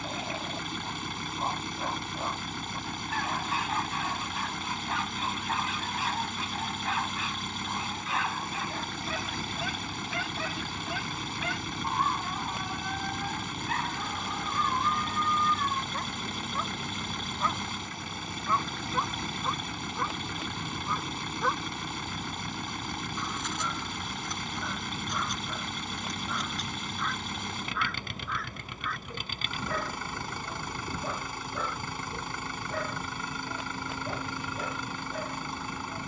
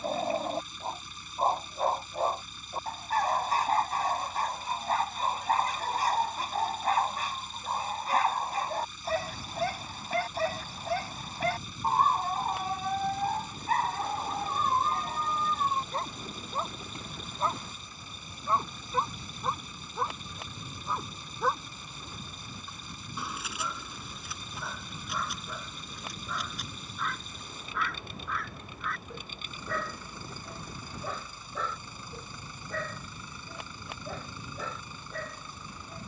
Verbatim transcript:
(no speech)